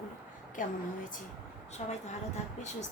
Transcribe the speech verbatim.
কেমন হয়েছে। সবাই ভালো থাকবে, সুস্থ